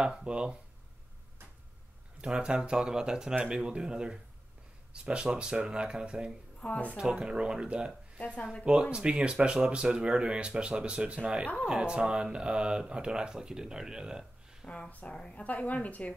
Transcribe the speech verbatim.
Well, don't have time to talk about that tonight. Maybe we'll do another special episode and that kind of thing. Awesome. Tolkien ever wondered that. That sounds like a Well, plan. Speaking of special episodes, we are doing a special episode tonight. Oh. And it's on... Uh, oh, don't act like you didn't already know that. Oh, sorry. I thought you wanted me to.